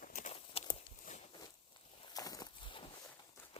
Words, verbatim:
(no speech)